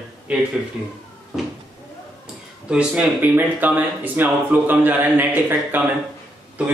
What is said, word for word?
Eight fifteen. तो इसमें payment कम है, इसमें आउटफ्लो कम जा रहा है, नेट इफेक्ट कम है।